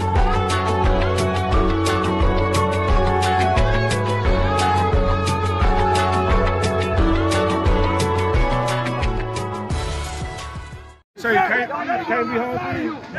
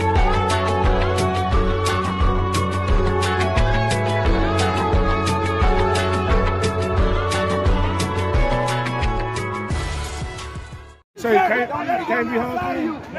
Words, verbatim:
So you can't, you can't be home?